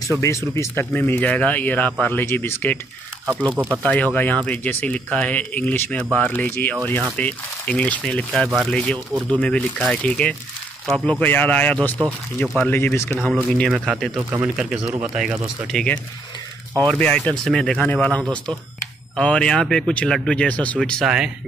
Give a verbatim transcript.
एक सौ बीस रुपीज़ तक में मिल जाएगा। ये रहा पार्ले जी बिस्किट। आप लोग को पता ही होगा, यहाँ पे जैसे लिखा है इंग्लिश में पार्ले जी और यहाँ पे इंग्लिश में लिखा है पार्ले जी, उर्दू में भी लिखा है, ठीक है। तो आप लोग को याद आया दोस्तों जो पार्ले जी बिस्किट हम लोग इंडिया में खाते, तो कमेंट करके ज़रूर बताइएगा दोस्तों, ठीक है। और भी आइटम्स मैं दिखाने वाला हूँ दोस्तों। और यहाँ पे कुछ लड्डू जैसा स्वीट सा है